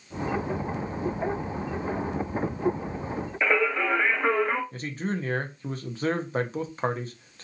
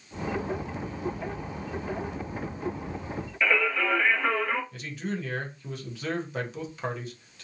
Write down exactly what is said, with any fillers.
As he drew near, he was observed by both parties